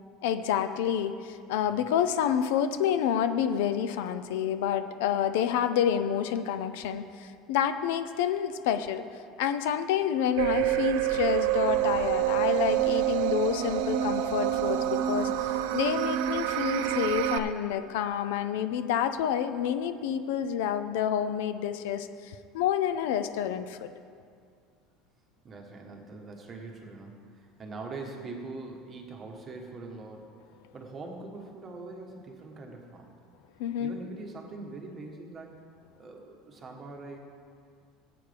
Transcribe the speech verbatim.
Exactly, uh, because some foods may not be very fancy, but uh, they have their emotion connection that makes them special. And sometimes when I feel stressed or tired, I like eating those simple comfort foods because they make me feel safe and uh, calm. And maybe that's why many people love the homemade dishes more than a restaurant food. That's right. That, that- that's really true, you know. And nowadays, people eat outside food a lot, but home cooked food always has a different kind of warmth. Even if it Mm-hmm. is something very basic like uh, sambar, right?